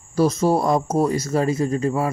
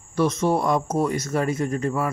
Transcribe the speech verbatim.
दोस्तों आपको इस गाड़ी की जो डिमांड